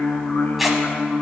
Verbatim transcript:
(no speech)